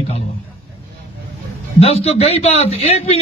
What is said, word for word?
निकालो। दोस्तों गई बात एक भी